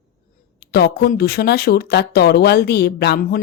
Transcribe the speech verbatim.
তখন দূষণাসুর তার তরোয়াল দিয়ে ব্রাহ্মণের